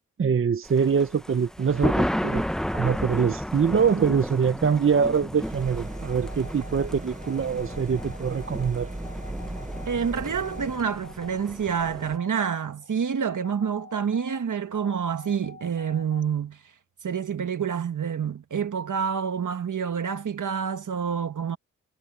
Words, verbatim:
Eh, series o películas o como por el estilo, o te gustaría cambiar de género? A ver qué tipo de película o serie te puedo recomendar. En realidad no tengo una preferencia determinada. Sí, lo que más me gusta a mí es ver como así em, series y películas de época o más biográficas o como